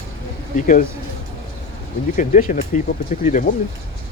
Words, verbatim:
Because when you condition the people, particularly the women,